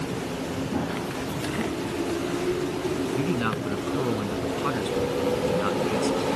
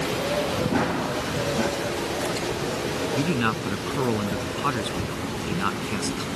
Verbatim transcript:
We do not put a pearl into the potter's wheel. We do not cast